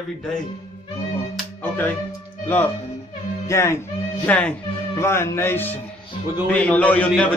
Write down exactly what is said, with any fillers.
every day. Uh-huh. Okay, look, gang, gang, Blind Nation. We're going be loyal, never